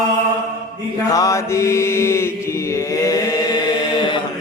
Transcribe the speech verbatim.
दिखा दीजिए।